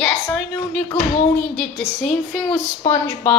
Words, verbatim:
Yes, I know Nickelodeon did the same thing with SpongeBob.